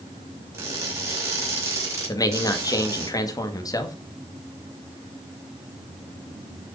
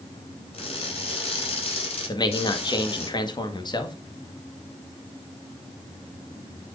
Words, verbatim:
But may he not change and transform himself?